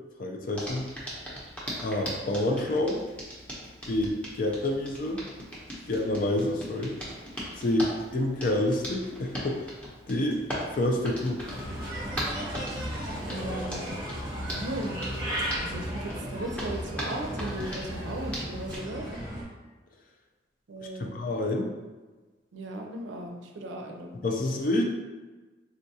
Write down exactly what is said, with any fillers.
Fragezeichen. A. Bauernschlau. B. Gärtnerwiese. Gärtnerweise, sorry. C. Imkerlistik. D. Försterklub. Ich tippe A ein. Ja, nimm A. Ich würde A ein. Das ist richtig.